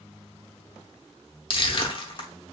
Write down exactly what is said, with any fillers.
(no speech)